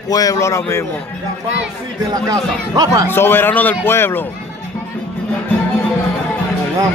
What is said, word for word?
Pueblo ahora mismo. De la casa. Soberano del pueblo.